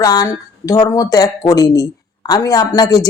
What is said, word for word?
প্রাণ ধর্ম ত্যাগ করিনি। আমি আপনাকে